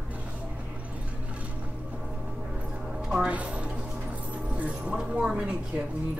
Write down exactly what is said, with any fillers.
Alright. There's one more mini kit we need to